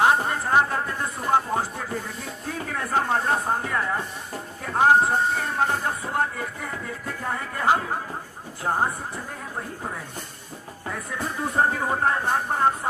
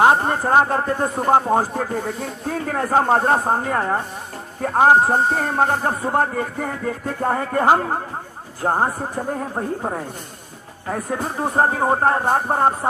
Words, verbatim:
रात में चला करते थे, सुबह पहुंचते थे। लेकिन तीन दिन ऐसा माजरा सामने आया कि आप चलते हैं मगर जब सुबह देखते हैं, देखते क्या है कि हम जहां से चले हैं वहीं पर हैं। ऐसे फिर दूसरा दिन होता है, रात भर आप